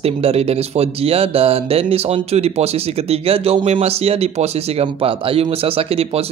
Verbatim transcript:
tim dari Denis Foggia dan Denis Oncu di posisi ketiga, Jaume Masia di posisi keempat, Ayumu Sasaki di posisi